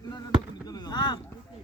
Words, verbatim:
হ্যাঁ